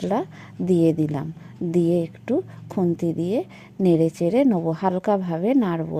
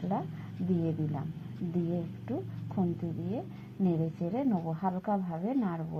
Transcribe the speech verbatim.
মশলা দিয়ে দিলাম, দিয়ে একটু খুন্তি দিয়ে নেড়ে চেড়ে নেবো, হালকাভাবে নাড়বো।